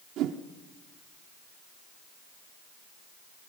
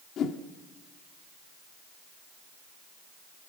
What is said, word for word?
(no speech)